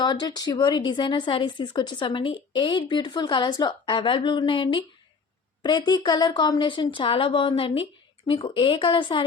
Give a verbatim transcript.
Georgette shibori designer saris తీసుకొచ్చేసామండి. Eight beautiful కలర్స్లో available ఉన్నాయండి. ప్రతి కలర్ కాంబినేషన్ చాలా బాగుందండి. మీకు ఏ కలర్ శారీ